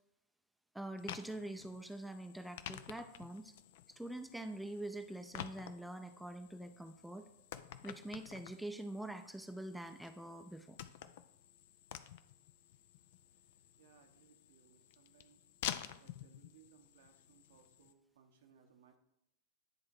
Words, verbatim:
uh, digital resources and interactive platforms, students can revisit lessons and learn according to their comfort, which makes education more accessible than ever before. Yeah, I agree with you. Sometimes, like there will be some classrooms also function as a